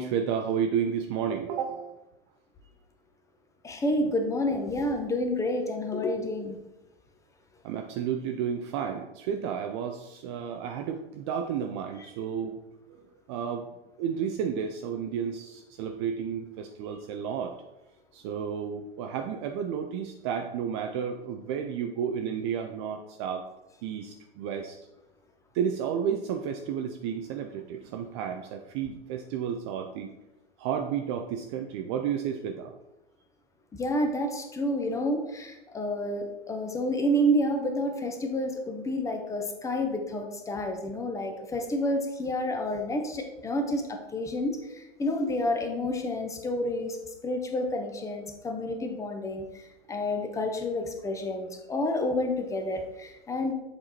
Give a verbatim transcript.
Shweta, how are you doing this morning? Hey, good morning. Yeah, I'm doing great. And how are you doing? I'm absolutely doing fine. Shweta, I was uh, I had a doubt in the mind. So, uh, in recent days, our Indians celebrating festivals a lot. So, uh, have you ever noticed that no matter where you go in India, north, south, east, west, there is always some festival is being celebrated. Sometimes I feel festivals are the heartbeat of this country. What do you say, Shweta? Yeah, that's true. You know, uh, uh, so in India, without festivals, would be like a sky without stars. You know, like festivals here are not, ju- not just occasions. You know, they are emotions, stories, spiritual connections, community bonding, and cultural expressions all woven together. And